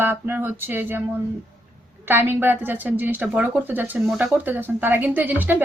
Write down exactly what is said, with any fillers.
আপনার হচ্ছে যেমন টাইমিং বাড়াতে যাচ্ছেন, জিনিসটা বড় করতে যাচ্ছেন, মোটা করতে যাচ্ছেন, তারা কিন্তু এই জিনিসটা